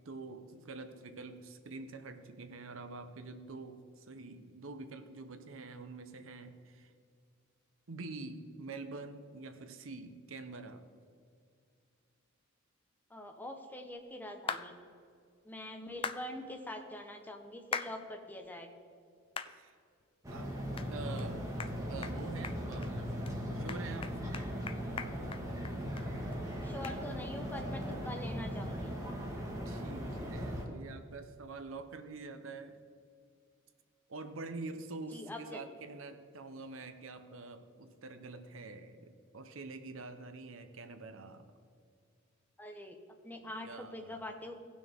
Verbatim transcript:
दो गलत विकल्प स्क्रीन से हट चुके हैं और अब आपके जो दो सही दो विकल्प जो बचे हैं उनमें से हैं बी मेलबर्न या फिर सी कैनबरा। ऑस्ट्रेलिया की राजधानी, मैं मेलबर्न के साथ जाना चाहूंगी, इसे लॉक कर दिया जाए। श्योर तो नहीं हूँ पर मैं तुक्का लेना चाहूंगी। सवाल लॉक कर दिया जाता है और बड़े ही अफसोस के साथ कहना चाहूंगा मैं कि आपका उत्तर गलत है। ऑस्ट्रेलिया की राजधानी है कैनबरा। अरे अपने आठ रुपए गवाते हो।